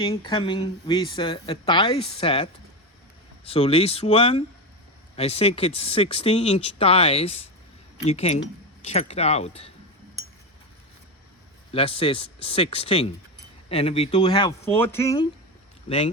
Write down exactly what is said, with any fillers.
incoming with a, a die set. So this one, I think it's sixteen inch dies. You can check it out. Let's say sixteen. And we do have fourteen. Then